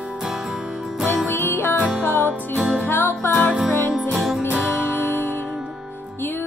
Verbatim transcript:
when we are called to help our friends in need. You